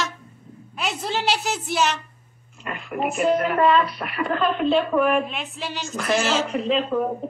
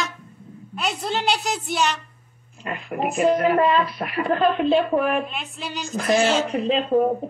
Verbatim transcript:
أزول نفسيا خليك الصحة بخاف اللي خوات لا سلامة بخاف اللي خوات